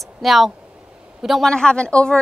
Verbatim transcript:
Now, we don't want to have an over